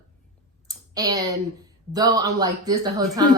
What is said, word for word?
And though I'm like this the whole time,